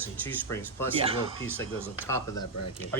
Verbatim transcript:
Cheese Springs plus yeah. a little piece that goes on top of that bracket.